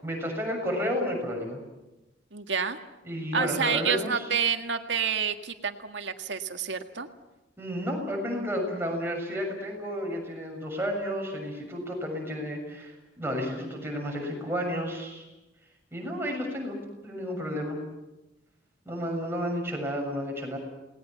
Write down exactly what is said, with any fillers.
Mientras tenga el correo, no hay problema. Ya. Y Ah, o para sea, ellos no correrlos, te, no te quitan como el acceso, ¿cierto? no, al menos la, la universidad que tengo ya tiene dos años, el instituto también tiene, no, el instituto tiene más de cinco años, y no, ahí los tengo, no hay ningún problema. No me, han- no me han dicho nada, no me han hecho nada.